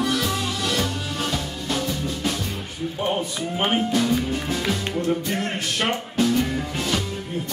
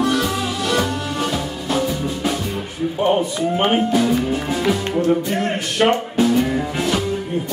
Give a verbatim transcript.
She bought some money for the beauty shop.